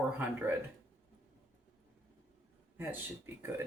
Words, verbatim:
four hundred. That should be good.